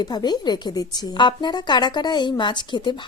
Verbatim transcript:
এভাবেই রেখে দিচ্ছি। আপনারা কারা কারা এই মাছ খেতে